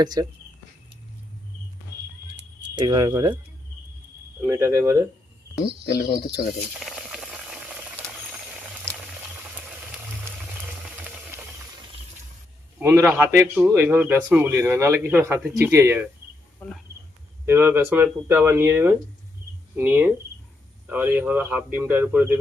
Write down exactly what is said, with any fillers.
দেখছেন এইভাবে করে আমি এটাকে এবারে তেলের মধ্যে ছেড়ে দেব। বন্ধুরা হাতে একটু এইভাবে বেসন গুলিয়ে নেবেন, নাহলে কি হবে হাতে চিটিয়ে যাবে। এভাবে বেসনের পুরটা আবার নিয়ে নেবেন, নিয়ে আবার এইভাবে হাফ ডিমটার উপরে দেবেন।